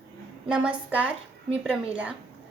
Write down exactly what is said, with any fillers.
नमस्कार, मी प्रमिला.